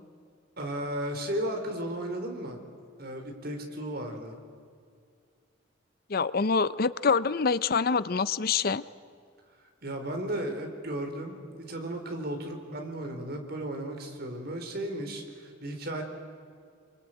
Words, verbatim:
Ee, şey var kız, onu oynadın mı? Ee, It Takes Two vardı. Ya onu hep gördüm de hiç oynamadım. Nasıl bir şey? Ya ben de hep gördüm. Hiç adam akıllı oturup ben de oynamadım. Hep böyle oynamak istiyordum. Böyle şeymiş. Bir hikaye.